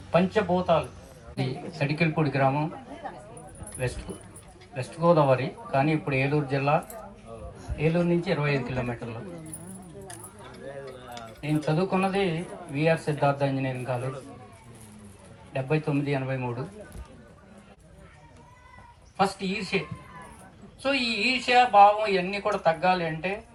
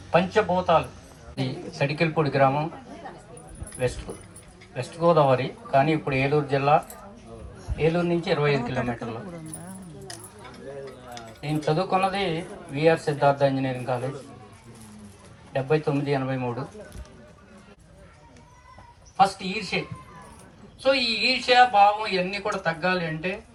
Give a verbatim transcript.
పంచభూతాలు సడికిల్పూడి గ్రామం west west Godavari, కానీ ఇప్పుడు ఏలూరు జిల్లా. ఏలూరు నుంచి ఇరవై ఐదు కిలోమీటర్లు. నేను చదువుకున్నది విఆర్ సిద్ధార్థ ఇంజనీరింగ్ కాలేజ్, డెబ్బై తొమ్మిది ఎనభై మూడు ఫస్ట్ ఈర్ష్య. సో ఈ ఈర్ష్య భావం ఇవన్నీ కూడా తగ్గాలి అంటే